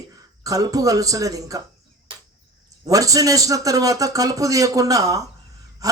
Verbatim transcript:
కలుపు కలుచలేదు. ఇంకా వర్షం వేసిన తర్వాత కలుపు తీయకుండా